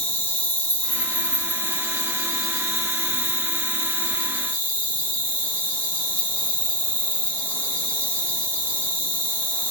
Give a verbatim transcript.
(no speech)